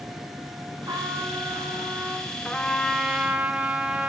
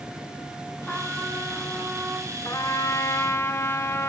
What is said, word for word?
(no speech)